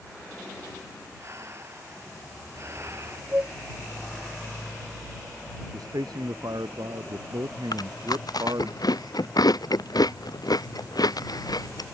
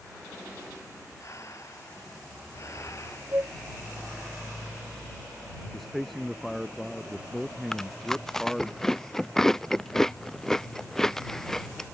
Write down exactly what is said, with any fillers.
Just taking the fire cloud with both hands, grip hard.